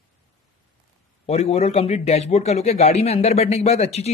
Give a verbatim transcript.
और एक overall complete dashboard का लुक है। गाड़ी में अंदर बैठने के बाद अच्छी चीज